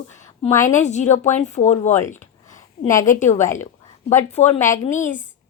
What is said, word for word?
minus zero point four volt negative value. But for manganese